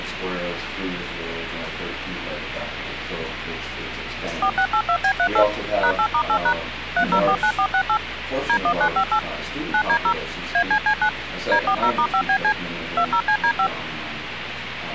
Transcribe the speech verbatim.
whereas Freeders were one thirteen by the factory, so it's it's expanding. We also have um a large portion of our uh student population speak a second language because many of them come from um